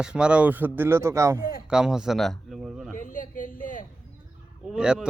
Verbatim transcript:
মারা ওষুধ দিলেও তো কাম কাম হচ্ছে না, এত